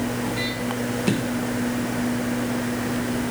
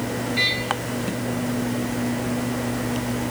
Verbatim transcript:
(no speech)